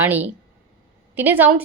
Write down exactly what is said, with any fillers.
आणि तिने जाऊन